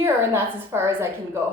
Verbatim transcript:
here, and that's as far as I can go.